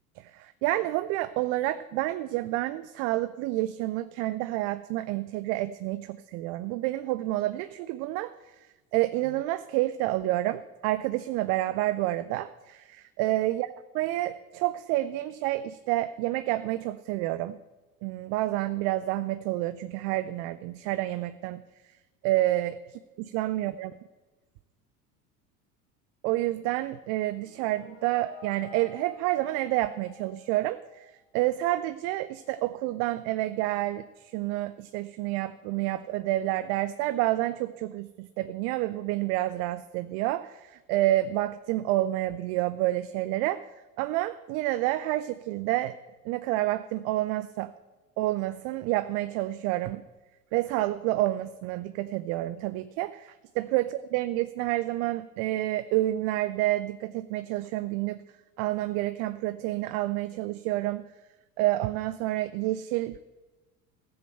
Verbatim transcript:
Yani, hobi olarak bence ben sağlıklı yaşamı kendi hayatıma entegre etmeyi çok seviyorum. Bu benim hobim olabilir çünkü bundan, eee, inanılmaz keyif de alıyorum. Arkadaşımla beraber bu arada. Eee, yapmayı çok sevdiğim şey, işte, yemek yapmayı çok seviyorum. Imm, bazen biraz zahmet oluyor çünkü her gün her gün dışarıdan yemekten, eee, hiç hoşlanmıyorum. O yüzden, eee, dışarıda, yani, ev hep her zaman evde yapmaya çalışıyorum. Eee, sadece, işte, okuldan eve gel, şunu, işte, şunu yap, bunu yap, ödevler, dersler bazen çok çok üst üste biniyor ve bu beni biraz rahatsız ediyor. Eee, vaktim olmayabiliyor böyle şeylere ama yine de her şekilde ne kadar vaktim olmazsa olmasın yapmaya çalışıyorum ve sağlıklı olmasına dikkat ediyorum tabii ki. İşte, protein dengesine her zaman, eee, öğünlerde dikkat etmeye çalışıyorum. Günlük almam gereken proteini almaya çalışıyorum. Eee, ondan sonra yeşil